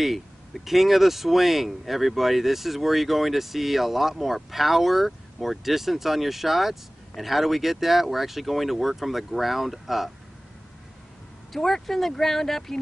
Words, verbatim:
The king of the swing, everybody. This is where you're going to see a lot more power, more distance on your shots. And how do we get that? We're actually going to work from the ground up. To work from the ground up, you